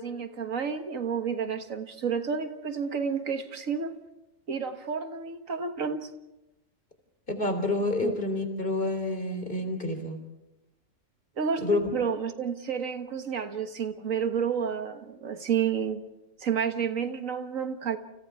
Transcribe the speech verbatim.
também, envolvida nesta mistura toda, e depois um bocadinho de queijo por cima, ir ao forno e estava pronto. Epá, broa, eu para mim, broa é, é incrível. Eu gosto muito de broa, mas tem de serem cozinhados, assim, comer broa, assim, sem mais nem menos, não, não me cai.